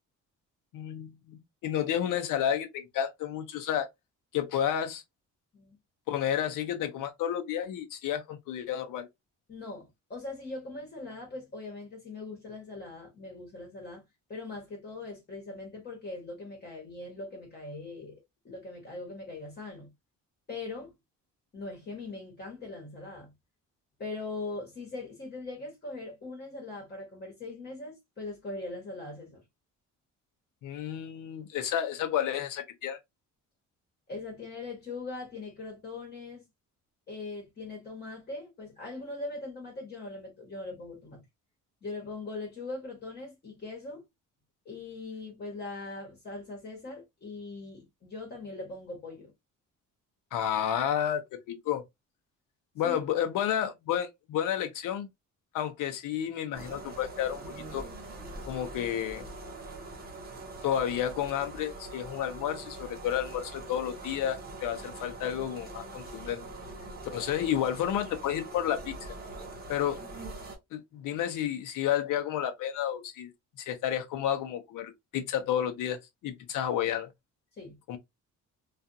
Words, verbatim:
Mm. Y no tienes una ensalada que te encante mucho, o sea, que puedas poner así que te comas todos los días y sigas con tu día normal. No, o sea, si yo como ensalada, pues obviamente sí me gusta la ensalada, me gusta la ensalada, pero más que todo es precisamente porque es lo que me cae bien, lo que me cae, lo que me, algo que me caiga sano. Pero no es que a mí me encante la ensalada. Pero si, se, si tendría que escoger una ensalada para comer seis meses, pues escogería la ensalada César. Mm, esa, esa cuál es esa que tiene. Esa tiene lechuga, tiene crotones, eh, tiene tomate. Pues algunos le meten tomate, yo no le meto, yo no le pongo tomate. Yo le pongo lechuga, crotones y queso y pues la salsa César y yo también le pongo pollo. Ah, qué rico. Bueno, Sí, bu- es buena, buen- buena elección, aunque sí me imagino que puedes quedar un poquito como que todavía con hambre si es un almuerzo y sobre todo el almuerzo de todos los días, te va a hacer falta algo como más contundente. Entonces, igual forma te puedes ir por la pizza, pero eh, dime si, si valdría como la pena o si, si estarías cómoda como comer pizza todos los días y pizzas hawaianas. sí.